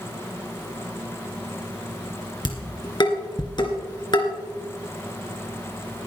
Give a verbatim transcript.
(no speech)